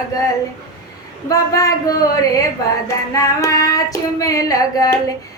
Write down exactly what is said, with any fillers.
लगल बाबा गोरे बदनवा चुमे लगल